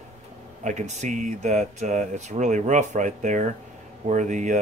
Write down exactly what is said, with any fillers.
I can see that uh, it's really rough right there where the